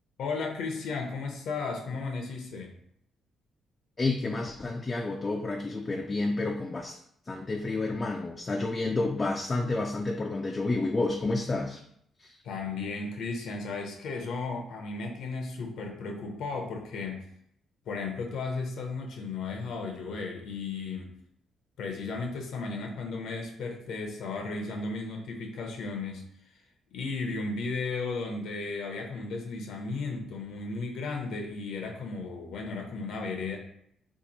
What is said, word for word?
Hola Cristian, ¿cómo estás? ¿Cómo amaneciste? Hey, ¿qué más, Santiago? Todo por aquí súper bien, pero con bastante frío, hermano. Está lloviendo bastante, bastante por donde yo vivo. ¿Y vos, cómo estás? También, Cristian, sabes que eso a mí me tiene súper preocupado porque, por ejemplo, todas estas noches no ha dejado de llover y precisamente esta mañana cuando me desperté estaba revisando mis notificaciones y vi un video donde había como un deslizamiento muy, muy grande y era como, bueno, era como una vereda.